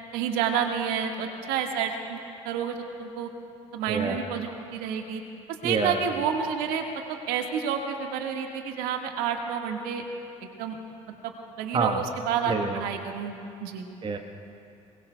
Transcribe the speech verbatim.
कहीं जाना नहीं है, तो अच्छा है सैड करोगे तो तुमको तो माइंड में भी Yeah, पॉज़िटिविटी रहेगी। बस यही था कि yeah, वो मुझे मेरे मतलब ऐसी जॉब के फ़ेवर में नहीं थे कि जहाँ मैं आठ नौ घंटे एकदम मतलब लगी रहूँ, उसके हाँ, बाद आके लगे रहो। पढ़ाई करूँ। जी। Yeah.